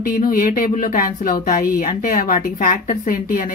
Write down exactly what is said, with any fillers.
టీను ఏ టేబుల్లో క్యాన్సిల్ అవుతాయి అంటే వాటికి ఫ్యాక్టర్స్ ఏంటి అనేది